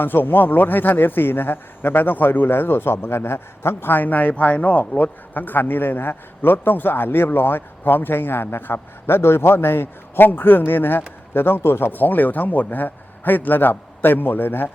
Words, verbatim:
ส่งมอบรถให้ท่าน เอฟ ซี นะฮะนะแป๊ะต้องคอยดูแลและตรวจสอบเหมือนกันนะฮะทั้งภายในภายนอกรถทั้งคันนี้เลยนะฮะรถต้องสะอาดเรียบร้อยพร้อมใช้งานนะครับและโดยเฉพาะในห้องเครื่องนี้นะฮะจะต้องตรวจสอบของเหลวทั้งหมดนะฮะให้ระดับเต็มหมดเลยนะฮะ